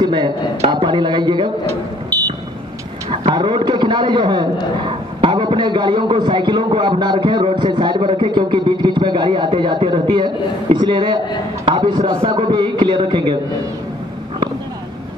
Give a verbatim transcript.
में आप पानी लगाइएगा। और रोड के किनारे जो है आप अपने गाड़ियों को, साइकिलों को आप ना रखें, रोड से साइड में रखें, क्योंकि बीच बीच में गाड़ी आते जाते रहती है, इसलिए आप इस रास्ता को भी क्लियर रखेंगे।